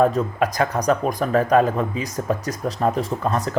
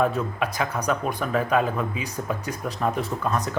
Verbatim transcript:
जो अच्छा खासा पोर्शन रहता है, लगभग बीस से पच्चीस प्रश्न आते हैं, उसको कहाँ से